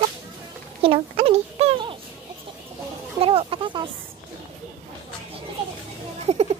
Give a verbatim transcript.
You know, ano ni? Kaya, garo, patatas.